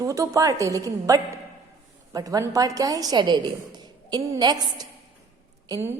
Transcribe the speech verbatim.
To तो part है, लेकिन बट बट वन पार्ट क्या है, शेडेड है। In next in